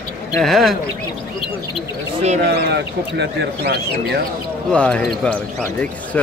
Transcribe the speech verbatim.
اها الصورة كوبلة ديال اثناش مية. الله يبارك عليك.